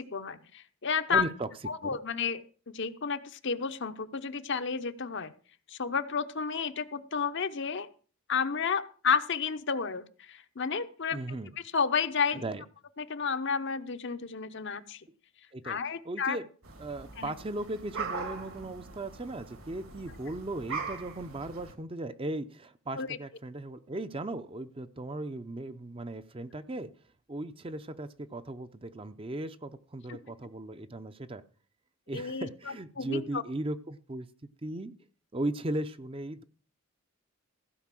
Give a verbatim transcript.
হয়। অ্যা তাহলে অনেক যেটা টক্সিক বলব তো। মানে যেকোনো একটা স্টেবল সম্পর্ক যদি চালিয়ে যেতে হয়, সবার প্রথম এ এটা করতে হবে যে আমরা us against the world মানে পুরা হুম, হুম। পৃথিবীর সবাই যাই যেটা রাইট। বলুক না কেন আমরা, আমরা দুই জন দুজনের জন্য আছি। এটাই। আর ওই যে তার আ হ্যাঁ। পাছে লোকে কিছু বলার মতন অবস্থা আছে না? যে কে কি বলল এইটা যখন বারবার শুনতে যায়, এই পাশ থেকে এক ফ্রেন্ড এসে বলল, "এই জানো ওই তোমার ওই মে মানে ফ্রেন্ডটাকে ওই ছেলের সাথে আজকে কথা বলতে দেখলাম। বেশ কতক্ষণ ধরে কথা বলল এটা না সেটা।" এ এইসব খুবই যদি টক্সিক। এইরকম পরিস্থিতি ওই ছেলে শুনেই